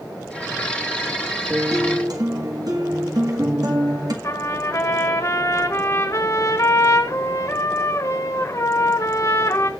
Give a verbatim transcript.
(no speech)